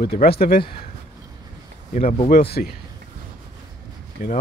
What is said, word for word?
with the rest of it, you know, but we'll see.